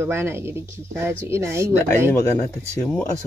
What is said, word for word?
ba na girki kaji ina yi wallahi. Da an yi magana ta ce mu